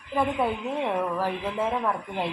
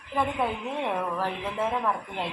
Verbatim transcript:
പിന്നെ അത് കഴിഞ്ഞ് വൈകുന്നേരം വർക്ക് കഴിഞ്ഞ്